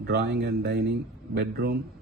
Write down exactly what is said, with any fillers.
drawing and dining, bedroom,